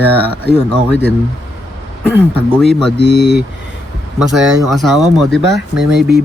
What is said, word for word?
Kaya ayun, okay din. Pag uwi mo, di masaya yung asawa mo, di ba? May may